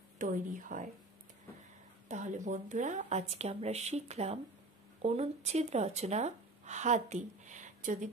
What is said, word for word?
তৈরি হয়। তাহলে বন্ধুরা, আজকে আমরা শিখলাম অনুচ্ছেদ রচনা হাতি। যদি